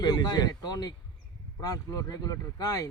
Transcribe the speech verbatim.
tonic plant growth regulator કાંઈ